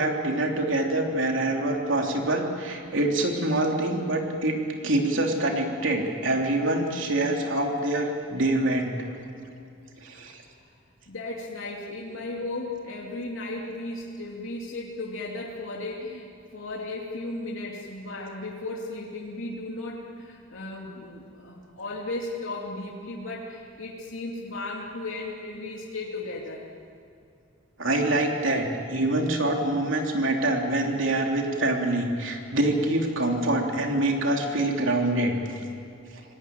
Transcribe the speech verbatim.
have dinner together wherever possible. It's a small thing, but it keeps us connected. Everyone shares how their day went. That's nice. In my home, every night we st- we sit together for a for a few minutes Why- before sleeping. We do not um, always talk deeply, but it seems warm to end we stay together. I like that. Even short moments matter when they are with family. They give comfort and make us feel grounded.